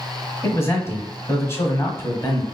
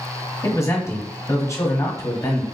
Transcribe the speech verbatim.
It was empty, though the children ought to have been